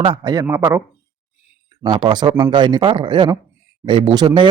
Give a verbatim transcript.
na. Ayan mga par, oh. Napakasarap ng kain ni par. Ayan, oh. May buson na yan.